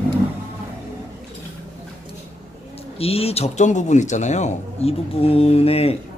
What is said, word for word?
이 접점 부분 있잖아요. 이 부분에